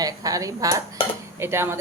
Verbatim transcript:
এক হাঁড়ি ভাত। এটা আমাদের